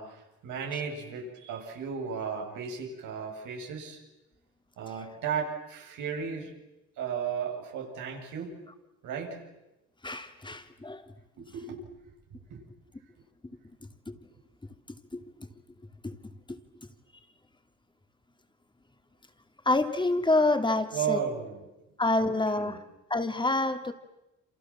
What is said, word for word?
manage with a few uh, basic uh, phrases. Uh, tat fury uh, for thank you, right? I think uh, that's it. Oh, I'll uh, I'll have to